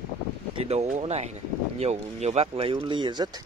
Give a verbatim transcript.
Cái đố này, này nhiều nhiều bác lấy only rất thích.